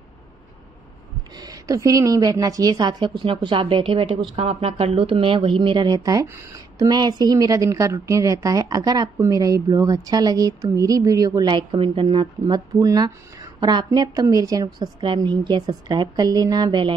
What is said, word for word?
तो फ्री नहीं बैठना चाहिए, साथ का कुछ ना कुछ आप बैठे बैठे कुछ काम अपना कर लो। तो मैं वही मेरा रहता है, तो मैं ऐसे ही मेरा दिन का रूटीन रहता है। अगर आपको मेरा ये ब्लॉग अच्छा लगे तो मेरी वीडियो को लाइक कमेंट करना मत भूलना, और आपने अब तक मेरे चैनल को सब्सक्राइब नहीं किया सब्सक्राइब कर लेना, बेल